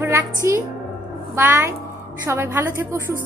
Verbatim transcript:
রাখছি, বাই। সবাই ভালো থেকো, সুস্থ